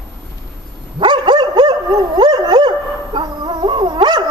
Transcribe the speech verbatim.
(no speech)